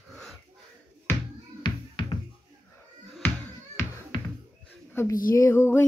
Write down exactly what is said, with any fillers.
अब ये हो गई।